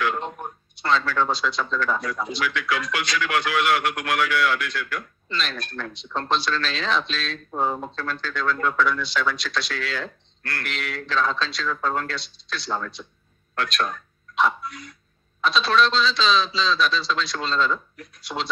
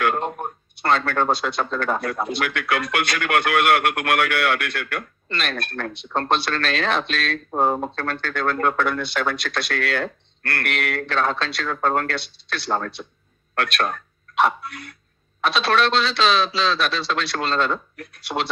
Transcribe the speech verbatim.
Smart meter बसवायचं आपल्याकडे आहे. तुम्ही ते कंपल्सरी बसवायचं असं तुम्हाला काय आदेश आहेत का? नाही नाही नाही कंपल्सरी नाही आहे. आपली मुख्यमंत्री देवेंद्र फडणवीस साहेबांची तशी हे आहे की ग्राहकांची जर परवानगी असेल तेच लावायचं. अच्छा. हा आता थोड्या वेळात आपलं दादा साहेबांशी बोलणं झालं. सोबत